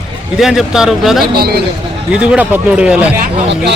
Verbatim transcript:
ఇదే అని చెప్తారు బ్రదర్, ఇది కూడా పదమూడు వేలే.